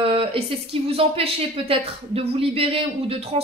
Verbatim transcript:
Euh, et c'est ce qui vous empêchait peut-être de vous libérer ou de transformer